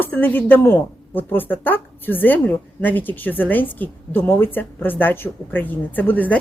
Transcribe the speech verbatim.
не віддамо от просто так цю землю, навіть якщо Зеленський домовиться про здачу України. Це буде здача